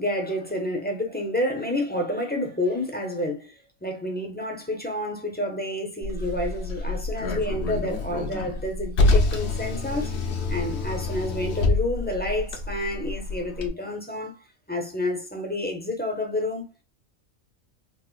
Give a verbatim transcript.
gadgets and everything. There are many automated homes as well. Like we need not switch on, switch off the A Cs devices. As soon as we enter, that all the there's a detecting sensors, and as soon as we enter the room, the lights, fan, A C, everything turns on. As soon as somebody exit out of the room,